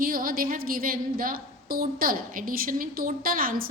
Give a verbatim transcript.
here they have given the total, addition means total answer